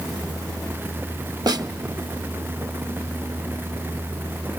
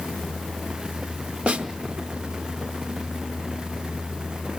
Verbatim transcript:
(no speech)